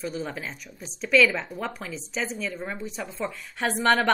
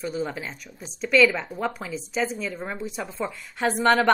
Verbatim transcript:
for lulav and etrog. This debate about at what point is designated. Remember we saw before, Hazmana